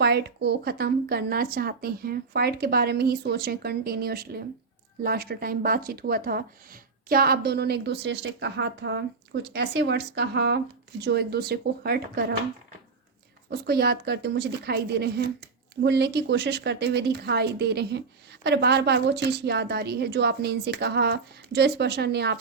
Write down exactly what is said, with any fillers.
Fight को ख़त्म करना चाहते हैं। फाइट के बारे में ही सोच रहे हैं कंटिन्यूसली। लास्ट टाइम बातचीत हुआ था, क्या आप दोनों ने एक दूसरे से कहा था, कुछ ऐसे वर्ड्स कहा जो एक दूसरे को हर्ट करा, उसको याद करते मुझे दिखाई दे रहे हैं, भूलने की कोशिश करते हुए दिखाई दे रहे हैं, पर बार बार वो चीज़ याद आ रही है जो आपने इनसे कहा, जो इस पर्सन ने आप